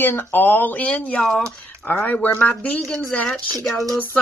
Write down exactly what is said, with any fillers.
All in, y'all. All right, where my vegans at? She got a little something.